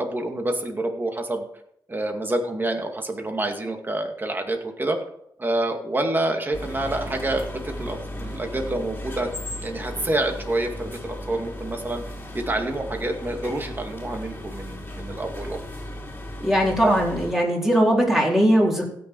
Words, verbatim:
الأب والأم بس اللي بيربّوا حسب آآ مزاجهم يعني أو حسب اللي هم عايزينه ك كالعادات وكده، آآ والّا شايفة إنها لأ حاجة حتّة الأط الأجداد لو موجودة يعني هتساعد شوية في تربية الأطفال، ممكن مثلًا يتعلّموا حاجات ما يقدروش يتعلّموها منكم من من الأب والأم؟ يعني طبعًا يعني دي روابط عائلية وذك